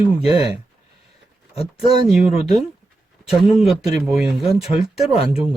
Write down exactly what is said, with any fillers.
미국에 어떠한 이유로든 젊은 것들이 모이는 건 절대로 안 좋은